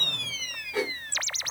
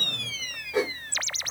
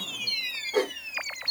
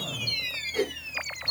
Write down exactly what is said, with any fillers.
(no speech)